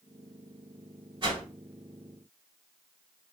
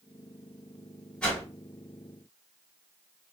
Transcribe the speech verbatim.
(no speech)